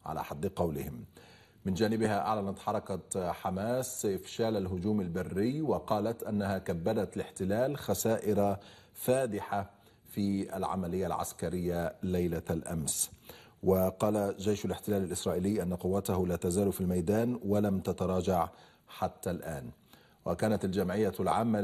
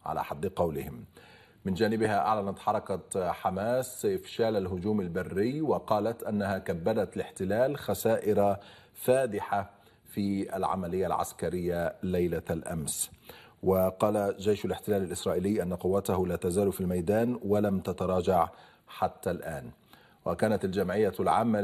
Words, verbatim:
على حد قولهم. من جانبها أعلنت حركة حماس إفشال الهجوم البري، وقالت أنها كبدت الاحتلال خسائر فادحة في العملية العسكرية ليلة الأمس. وقال جيش الاحتلال الإسرائيلي أن قوته لا تزال في الميدان ولم تتراجع حتى الآن. وكانت الجمعية العامة